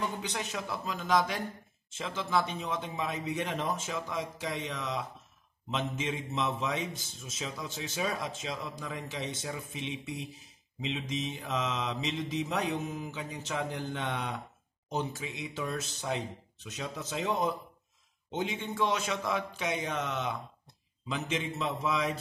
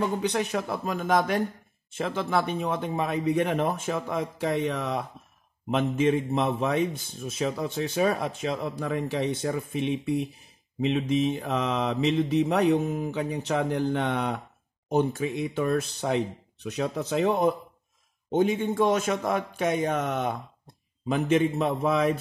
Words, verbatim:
Mag-umpisa, shoutout muna natin. Shoutout natin yung ating mga kaibigan, ano? Shoutout kay uh, Mandirigma Vibes. So, shoutout sa iyo, sir. At shoutout na rin kay Sir Felipe Melody, uh, Melodima, yung kanyang channel na On Creators Side. So, shoutout sa iyo. Ulitin ko, shoutout kay uh, Mandirigma Vibes.